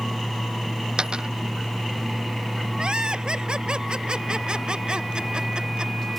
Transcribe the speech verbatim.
(no speech)